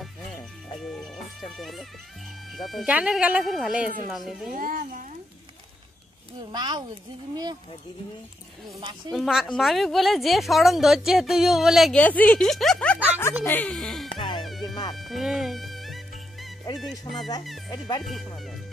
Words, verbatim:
গানের গালা ফির ভালো আছে মামনি দি মামি বলে যে শরম ধরছে তুইও বলে গেছিস শোনা যায় এটি বাড়িতে শোনা যায়।